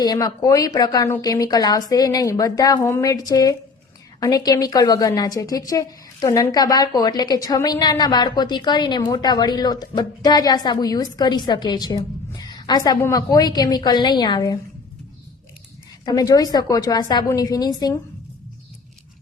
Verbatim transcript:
એમાં કોઈ પ્રકારનું કેમિકલ આવશે નહીં, બધા હોમમેડ છે અને કેમિકલ વગરના છે, ઠીક છે। તો નાનકા બાળકો એટલે કે છ મહિનાના બાળકોથી કરીને મોટા વડીલો બધા જ આ સાબુ યુઝ કરી શકે છે। આ સાબુમાં કોઈ કેમિકલ નહીં આવે। તમે જોઈ શકો છો આ સાબુની ફિનિશિંગ।